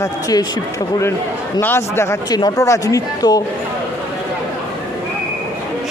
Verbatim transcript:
দেখাচ্ছে শিব ঠাকুরের নাচ দেখাচ্ছে, নটরাজ নৃত্য।